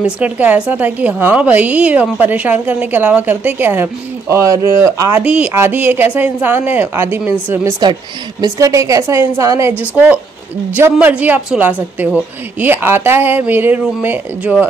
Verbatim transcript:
मिसकट का ऐसा था कि हाँ भाई हम परेशान करने के अलावा करते क्या है। और आदि आदि एक ऐसा इंसान है, आदि मीन्स मिसकट मिसकट एक ऐसा इंसान है जिसको जब मर्जी आप सुला सकते हो। ये आता है मेरे रूम में, जो